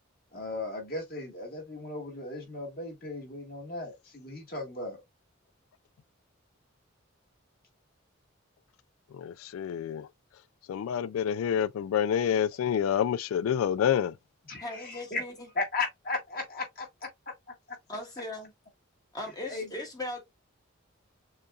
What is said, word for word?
Uh, I guess they, I guess they went over to Ishmael Bay page waiting on that. See what he talking about. Let's see. Somebody better hurry up and bring their ass in here. I'm gonna shut this hoe down. I'm saying, um, Ish- Ishmael,